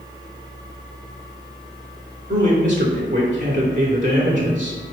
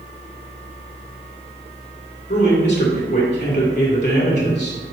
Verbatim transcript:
Surely Mister Pickwick can't have paid the damages.